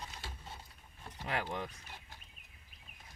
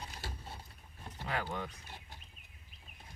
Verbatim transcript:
That works.